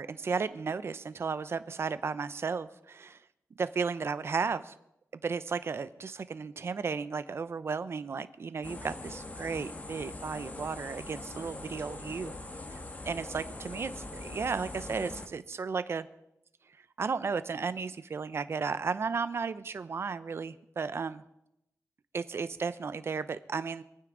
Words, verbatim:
And see, I didn't notice until I was up beside it by myself, the feeling that I would have, but it's like a just like an intimidating, like, overwhelming, like, you know, you've got this great big body of water against little bitty old you, and it's like, to me, it's yeah, like I said, it's it's sorta like a I don't know, it's an uneasy feeling I get, I I'm not I'm not even sure why really, but, um, it's it's definitely there, but I mean